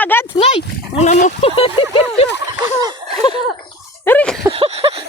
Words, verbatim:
Agad, Nay! Ano mo?